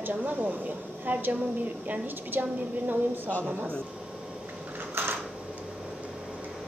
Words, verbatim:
Camlar olmuyor. Her camın bir, yani hiçbir cam birbirine uyum sağlamaz.